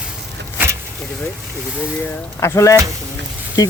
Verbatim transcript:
আসলে কি